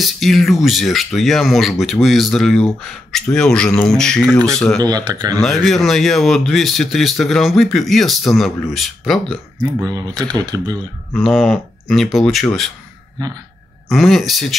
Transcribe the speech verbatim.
иллюзия, что я, может быть, выздоровел, что я уже научился. Ну, была такая Наверное, я вот двести-триста грамм выпью и остановлюсь. Правда? Ну, было. Вот это вот и было. Но не получилось. А. Мы сейчас